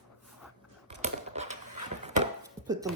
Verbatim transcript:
Put the